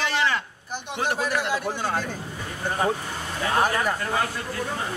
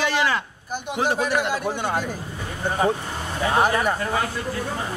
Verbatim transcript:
खोल दो खोल दो खोल दो